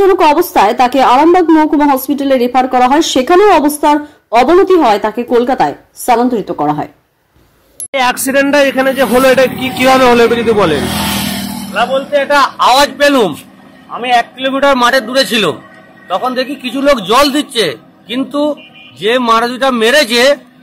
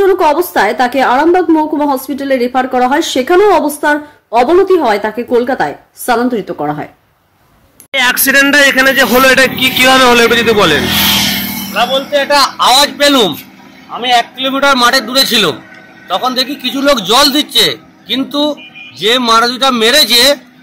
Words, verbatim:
অবস্থায় তাকে আরামবাগ মহকুমা হসপিটালে রেফার করা হয়। সেখানেও অবস্থার অবনতি হয়, তাকে কলকাতায় স্থানান্তরিত করা হয়। অ্যাক্সিডেন্টটা এখানে যে হলো এটা কি কিভাবে হলো একটু যদি বলেন। না বলতে এটা আওয়াজ পেলুম, আমি এক কিলোমিটার মাঠের দূরে ছিল, তখন দেখি কিছু লোক জল দিচ্ছে, কিন্তু যে মারা দুটা মেরেছে